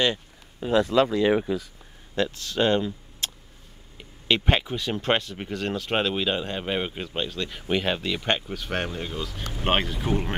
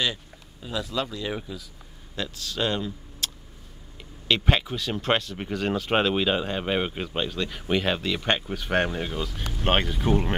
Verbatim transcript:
Yeah, that's a lovely area because that's um, Epacris impressive, because in Australia we don't have ericas basically. We have the Epacris family, of course, like it's called.